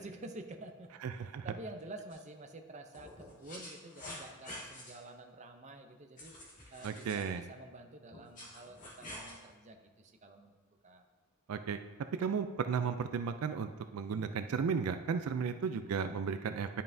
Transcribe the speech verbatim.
Asik-asikan. Tapi yang jelas masih masih terasa kebun gitu, jadi nggak nggak langsung jalanan ramai gitu. Jadi uh, bisa Oke. bisa membantu dalam hal kita dalam kerja gitu sih kalau menurutku Kak. Oke, tapi kamu pernah mempertimbangkan untuk menggunakan cermin nggak? Kan cermin itu juga memberikan efek